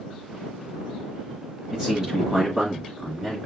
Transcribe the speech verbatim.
It seems to be quite abundant on many